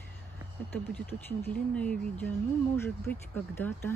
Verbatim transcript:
Это будет очень длинное видео, ну, может быть, когда-то